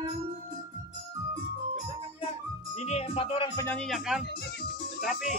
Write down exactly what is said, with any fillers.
Ini empat orang penyanyinya kan, tapi